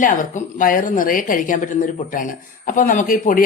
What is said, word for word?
എല്ലാവർക്കും വയറ് നിറയെ കഴിക്കാൻ പറ്റുന്ന ഒരു പുട്ടാണ്. അപ്പോൾ നമുക്ക് ഈ പൊടി